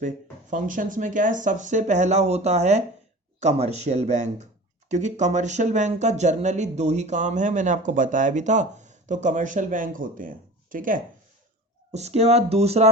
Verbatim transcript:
पे फंक्शंस में क्या है, सबसे पहला होता है कमर्शियल बैंक, क्योंकि कमर्शियल बैंक का जर्नली दो ही काम है, मैंने आपको बताया भी था, तो कमर्शियल बैंक होते हैं, ठीक है। उसके बाद दूसरा